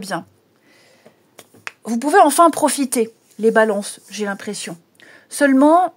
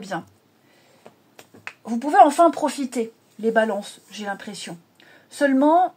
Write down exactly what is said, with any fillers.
bien. Vous pouvez enfin profiter, les balances, j'ai l'impression. Seulement,